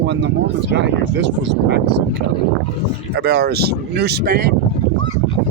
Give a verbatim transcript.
When the Mormons got here, this was Mexico. There was New Spain.